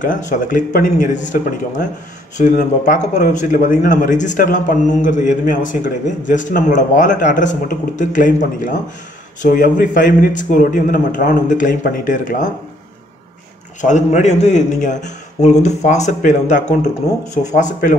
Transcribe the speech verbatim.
So அதை click பண்ணி நீங்கள் ரெஜிஸ்டர் பண்ணிக்கோங்க. ஸோ இது நம்ம பார்க்க போகிற வெப்சைட்டில் பார்த்தீங்கன்னா நம்ம ரெஜிஸ்டர்லாம் பண்ணணுங்கிறது எதுவுமே அவசியம் கிடையாது. ஜஸ்ட் நம்மளோட வாலெட் அட்ரஸை மட்டும் கொடுத்து கிளைம் பண்ணிக்கலாம். ஸோ எவ்ரி ஃபைவ் மினிட்ஸ்க்கு ஒரு வாட்டி வந்து நம்ம ட்ரான் வந்து கிளைம் பண்ணிகிட்டே இருக்கலாம். ஸோ அதுக்கு முன்னாடி வந்து நீங்கள் உங்களுக்கு வந்து ஃபாஸ்ட் பேயில் வந்து அக்கௌண்ட் இருக்கணும். So fast பேயில்